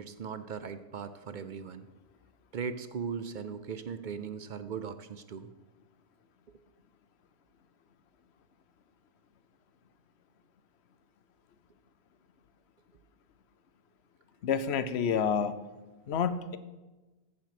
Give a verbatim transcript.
It's not the right path for everyone. Trade schools and vocational trainings are good options too. Definitely, uh, not